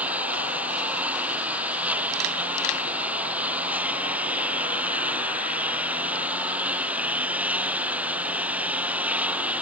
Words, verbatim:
(no speech)